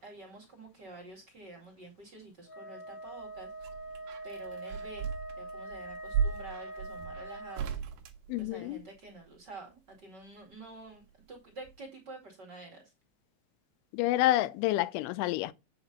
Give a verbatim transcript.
habíamos como que varios que éramos bien juiciositos con el tapabocas, pero en el B, ya como se habían acostumbrado y pues son más relajados, pues uh-huh. había gente que no lo usaba. A ti no, no, no, ¿tú de qué tipo de persona eras? Yo era de, de la que no salía.